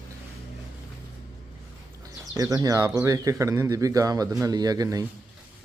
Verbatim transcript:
ਇਹ ਤਾਂ ਅਸੀਂ ਆਪ ਵੇਖ ਕੇ ਖੜਨੀ ਹੁੰਦੀ ਵੀ ਗਾਂ ਵਧਣ ਵਾਲੀ ਆ ਕਿ ਨਹੀਂ।